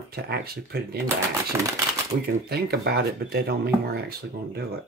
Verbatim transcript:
to actually put it into action. We can think about it, but that don't mean we're actually going to do it.